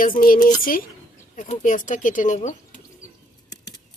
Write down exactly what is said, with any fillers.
পেঁয়াজ নিয়ে নিয়েছি, এখন পেঁয়াজটা কেটে নেব।